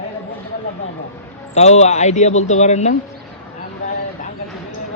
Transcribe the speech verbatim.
তাও আইডিয়া বলতে পারেন না?